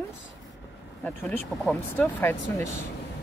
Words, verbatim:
Natürlich bekommst du, falls du nicht